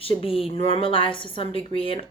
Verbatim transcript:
should be normalized to some degree. And